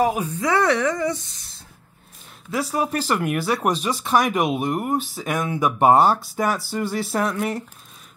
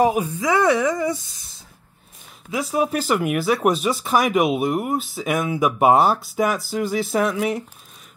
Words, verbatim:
Now this, this little piece of music was just kind of loose in the box that Susie sent me.